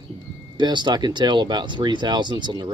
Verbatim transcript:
Best I can tell, about three thousandths on the